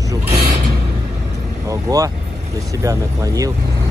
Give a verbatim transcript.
Жук. Ого, на себя наклонил.